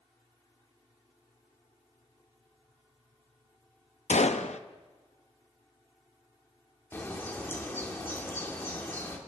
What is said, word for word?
(no speech)